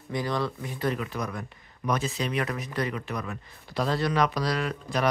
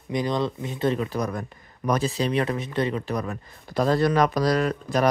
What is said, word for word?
Manual machine তৈরি করতে পারবেন বা হচ্ছে সেমি অটো মেশিন তৈরি করতে পারবেন। তো তাদের জন্য আপনাদের যারা